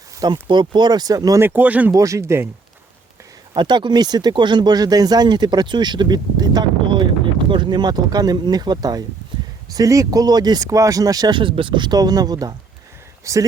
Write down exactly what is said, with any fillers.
там порався, але не кожен божий день. А так у місті ти кожен божий день зайнятий, працюєш, що тобі і так того, як кажуть, нема толка, не, не вистачає. В селі колодязь, скважина, ще щось, безкоштовна вода. В селі